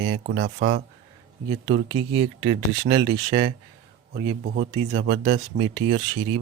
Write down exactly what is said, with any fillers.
कुनाफा ये तुर्की की एक ट्रेडिशनल डिश है और ये बहुत ही ज़बरदस्त मीठी और शीरी